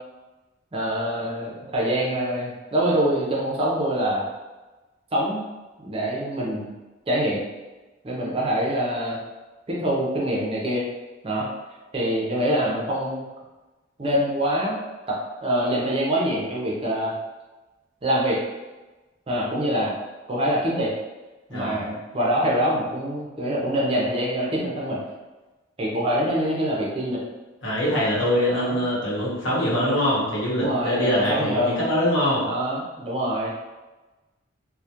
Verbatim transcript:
Ờ, thời gian ờ, đối với tôi trong cuộc sống tôi là sống để mình trải nghiệm, để mình có thể ờ, tiếp thu kinh nghiệm này kia đó. Thì tôi nghĩ là mình không nên quá tập ờ, dành thời gian quá nhiều cho việc ờ, làm việc, à, cũng như là cụ thể là kiếm tiền, À, mà qua đó theo đó mình cũng tôi nghĩ là cũng nên dành thời gian cho chính bản thân mình, thì cụ thể nó nó chính là việc đi du lịch. à ý thầy là tôi nên ờ, tận hưởng cuộc sống nhiều hơn đúng không? Thì du lịch Đúng rồi, đi đi là sống đạt nhiều một những hơn. cách đó đúng không? Đó, đúng rồi.